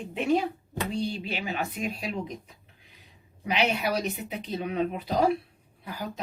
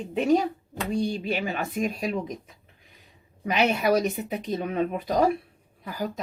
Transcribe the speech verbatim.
الدنيا وبيعمل عصير حلو جدا. معايا حوالي ستة كيلو من البرتقال، هحط